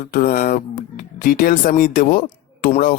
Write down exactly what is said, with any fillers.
details আমি দেবো, তোমরা